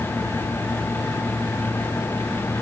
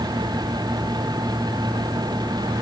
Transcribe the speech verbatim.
(no speech)